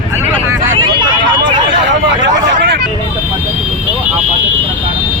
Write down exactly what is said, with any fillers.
ఏదైతే పద్ధతులు ఉందో ఆ పద్ధతి ప్రకారం